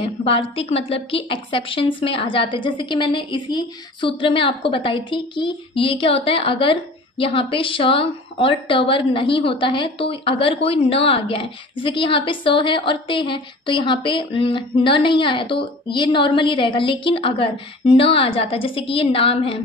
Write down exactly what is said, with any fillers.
वार्तिक मतलब कि एक्सेप्शंस में आ जाते हैं। जैसे कि मैंने इसी सूत्र में आपको बताई थी कि ये क्या होता है, अगर यहाँ पे श और ट वर्ग नहीं होता है तो अगर कोई न आ गया है, जैसे कि यहाँ पे स है और ते है तो यहाँ पे न नहीं आया तो ये नॉर्मली रहेगा। लेकिन अगर न आ जाता है, जैसे कि ये नाम है